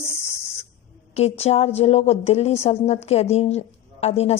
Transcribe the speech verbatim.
के चार जिलों को दिल्ली सल्तनत के अधीन अधीनस्थ